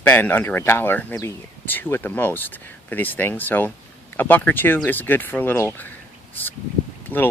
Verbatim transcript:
spend under a dollar, maybe two at the most for these things. So a buck or two is good for a little little